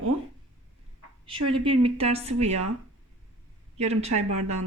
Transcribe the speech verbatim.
un, şöyle bir miktar sıvı yağ, yarım çay bardağından